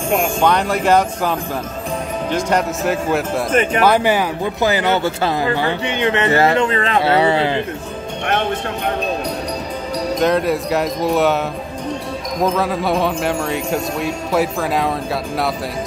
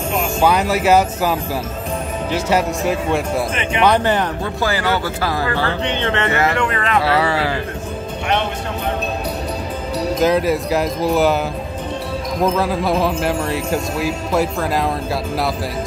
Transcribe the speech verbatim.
Finally got something. Just had to stick with it. Sick, My man, we're playing all the time. We're, huh? we're getting you, man. Yeah. You get over your out. All right. I always come by roll. There it is, guys. We'll, uh, we're running low on memory because we played for an hour and got nothing.